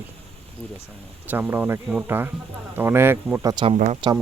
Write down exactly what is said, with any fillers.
চামড়া অনেক মোটা, অনেক মোটা চামড়া চামড়া